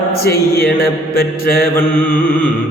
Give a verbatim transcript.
செய்யன பெற்றவன்